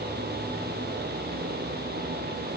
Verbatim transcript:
(no speech)